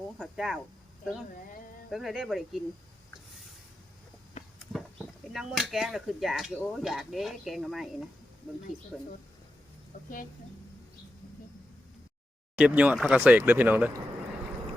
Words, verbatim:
โอ้ข้าวเจ้าเติงเติงเลยได้บริกินเป็นนั่งม้วนแกงแล้วคืออยากอยู่โอ้อยากเด้แกงกับไม้นะบนขีดเพิ่นโอเคเก็บยอดผักกระเสกเด้อพี่น้องเด้อ